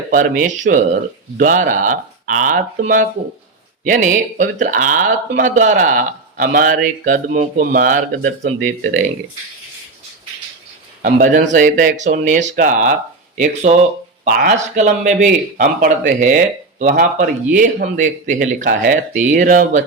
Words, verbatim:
परमेश्वर द्वारा आत्मा को, यानी पवित्र आत्मा द्वारा हमारे कदमों को मार्गदर्शन देते रहेंगे। हम भजन संहिता एक सौ उन्नीस का एक सौ पांच कलम में भी हम पढ़ते हैं, तो वहां पर ये हम देखते हैं लिखा है, तेरह